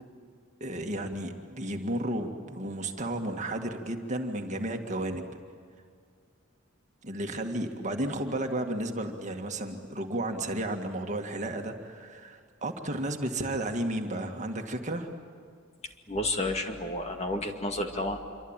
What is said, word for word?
آه، يعني بيمروا بمستوى منحدر جدا من جميع الجوانب، اللي يخليه. وبعدين خد بالك بقى بالنسبة ل- يعني مثلا رجوعا سريعا لموضوع الحلاقة ده، أكتر ناس بتساعد عليه مين بقى؟ عندك فكرة؟ بص يا باشا، هو انا وجهة نظري طبعا